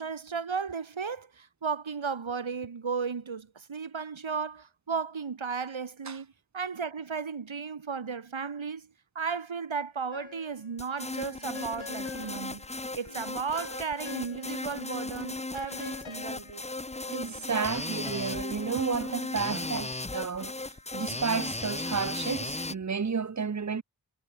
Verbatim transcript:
emotional struggle they face, walking up worried, going to sleep unsure, working tirelessly, and sacrificing dream for their families. I feel that poverty is not just about lacking money. It's about carrying invisible burdens every single day. Exactly, and you know what? The fact that uh, despite such hardships, many of them remain